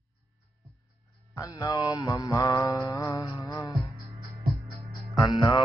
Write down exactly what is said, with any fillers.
I know my mom. I know.